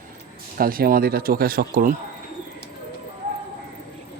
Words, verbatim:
Calcium আদিটা চোখে শক করুন।